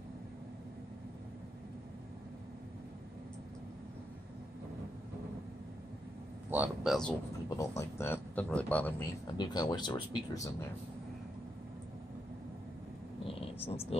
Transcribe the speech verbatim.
A lot of bezel. People don't like that. Doesn't really bother me. I do kind of wish there were speakers in there. Yeah, so let's go.